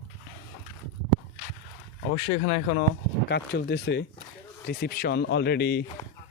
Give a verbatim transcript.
অবশ্যই এখানে এখনও কাজ চলতেছে, রিসিপশন অলরেডি